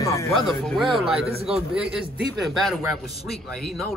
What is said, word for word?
My brother, for real, like, this is go big. It's deep in battle rap with Sleep. Like, he know